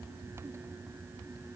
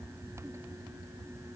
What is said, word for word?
(no speech)